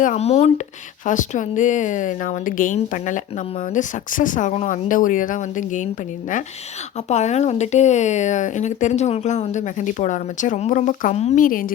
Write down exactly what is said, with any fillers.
Amount first வந்து நான் வந்து கெயின் பண்ணலை. நம்ம வந்து சக்ஸஸ் ஆகணும் அந்த ஒரு இதை தான் வந்து கெயின் பண்ணியிருந்தேன். அப்போ அதனால் வந்துட்டு எனக்கு தெரிஞ்சவங்களுக்குலாம் வந்து மெஹந்தி போட ஆரம்பித்தேன். ரொம்ப ரொம்ப கம்மி ரேஞ்சில்